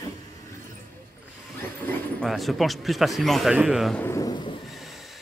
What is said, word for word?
Voilà, se penche plus facilement, t'as vu euh...